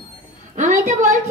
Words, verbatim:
আমি তো বলছি